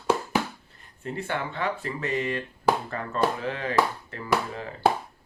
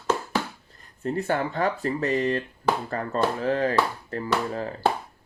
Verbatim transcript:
เสียงที่สามครับเสียงเบสตรงกลางกลองเลยเต็มมือเลย